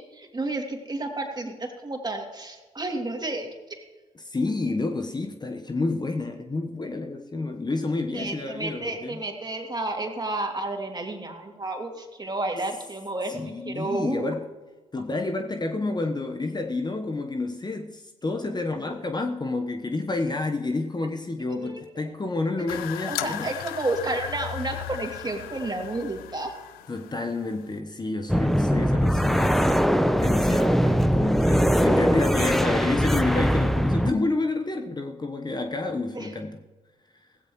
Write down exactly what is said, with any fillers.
No, y es que esa partecita es como tan, ay, no sé. Sí, loco, sí, total, es que es muy buena, es muy buena la canción, lo hizo muy bien, sí, Te, la te verdad, mete, te mete esa, esa adrenalina, esa, uff, quiero bailar, quiero moverme, quiero, sí, y uh, aparte, total, y aparte acá como cuando eres latino, como que no sé, todo se te remarca más, como que querís bailar y querís como qué sé yo, porque estáis como en un lugar muy ajeno. es como buscar una, una conexión con la música. Totalmente, sí, yo soy, yo soy esa persona. Como que carretear de la música, no sé cómo me- no soy tan bueno para carretear, pero como que acá, uff, me encanta.